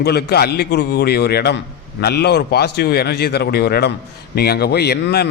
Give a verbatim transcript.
உங்களுக்கு அள்ளி கொடுக்கக்கூடிய ஒரு இடம், நல்ல ஒரு பாசிட்டிவ் எனர்ஜி தரக்கூடிய ஒரு இடம். நீங்கள் அங்கே போய் என்ன